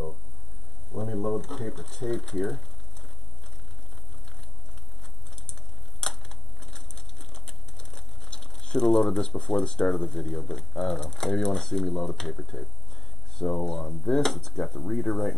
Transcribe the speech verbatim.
So let me load the paper tape here. Should have loaded this before the start of the video, but I don't know. Maybe you want to see me load a paper tape. So on this, it's got the reader right